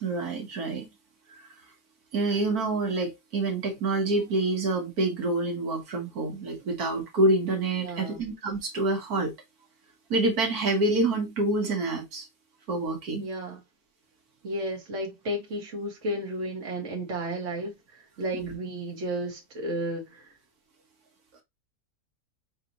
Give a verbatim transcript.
Right, right. Uh, you know, like even technology plays a big role in work from home. Like without good internet, Yeah. everything comes to a halt. We depend heavily on tools and apps for working. Yeah. Yes, like tech issues can ruin an entire life. Like we just uh,